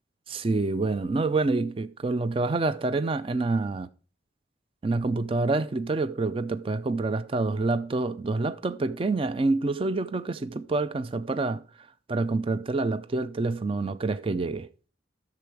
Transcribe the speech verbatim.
Sí, bueno, no, bueno, y que con lo que vas a gastar en la, en la, en la computadora de escritorio, creo que te puedes comprar hasta dos laptops, dos laptops pequeñas, e incluso yo creo que sí te puede alcanzar para, para comprarte la laptop y el teléfono, ¿no crees que llegue?